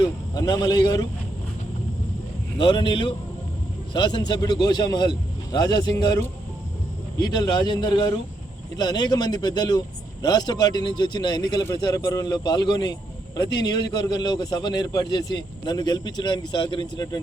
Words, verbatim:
అన్నామలయ్య గారు, గౌరవనీయులు శాసనసభ్యుడు గోషామహల్ రాజాసింగ్ గారు, ఈటల రాజేందర్ గారు, ఇట్లా అనేక మంది పెద్దలు రాష్ట్ర పార్టీ నుంచి వచ్చిన ఎన్నికల ప్రచార పర్వంలో పాల్గొని ప్రతి నియోజకవర్గంలో ఒక సభను ఏర్పాటు చేసి నన్ను గెలిపించడానికి సహకరించినటువంటి